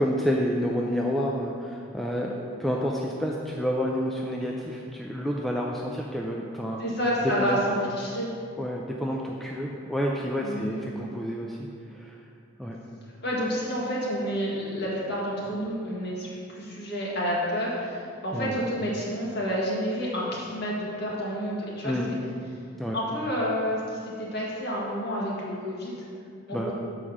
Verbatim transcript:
Comme tu sais, les neurones miroirs, heu heu, peu importe ce qui se passe, tu vas avoir une émotion négative, tu l'autre va la ressentir qu'elle veut enfin, C'est ça, ça va dépendant s'amplifier. ouais, dépendant que ton Q E. Ouais et puis ouais, c'est effet composé aussi. Ouais. Ouais, donc si en fait on est la plupart d'entre nous, on est su plus sujet à la peur, bah, en fait Mmh. automatiquement ça va générer un climat de peur dans le monde et tu vois? Mmh. C'est Ouais. un peu, heu, ce qui s'était passé à un moment avec le covid. On Bah